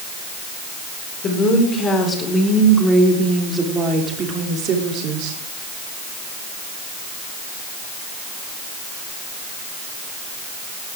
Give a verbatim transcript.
The moon cast lean gray beams of light between the cypresses.